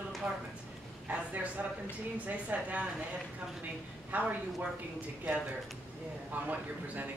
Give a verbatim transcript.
Departments. As they're set up in teams, they sat down and they had to come to me, how are you working together yeah. on what you're presenting